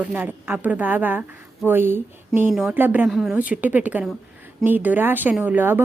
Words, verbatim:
ఉన్నాడు. అప్పుడు బాబా, ఓయి నీ నోట్ల బ్రహ్మమును చుట్టి పెట్టుకను, నీ దురాశను లోభ